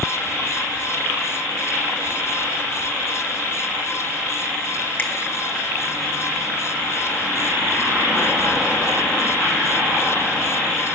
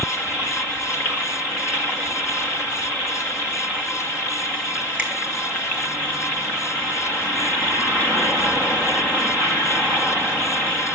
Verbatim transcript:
(no speech)